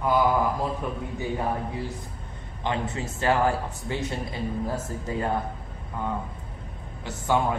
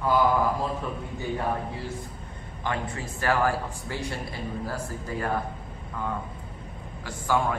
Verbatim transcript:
Uh, multiple data used uh, in train satellite observation and reconnaissance data uh, as summary.